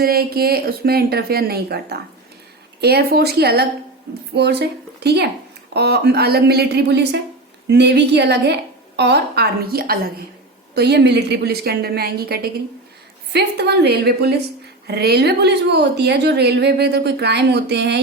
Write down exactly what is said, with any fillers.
तरह के उसमें इंटरफेयर नहीं करता। एयरफोर्स की अलग फोर्स है, ठीक है, और अलग मिलिट्री पुलिस है, नेवी की अलग है और आर्मी की अलग है, तो ये मिलिट्री पुलिस के अंडर में आएंगी category. Fifth one railway police. Railway police वो होती है जो रेलवे पे अगर कोई क्राइम होते हैं